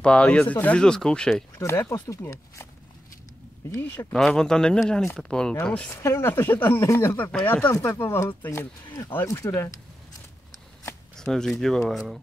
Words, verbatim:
Pálí a ty to si to zkoušej. Už to jde postupně. Vidíš? Jak... No ale on tam neměl žádný Pepo, Lukáš. Já už seru na to, že tam neměl Pepo, já tam Pepo mám stejně. Ale už to jde. Jsme v Řídilové, no.